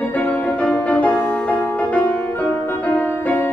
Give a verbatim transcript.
(no speech)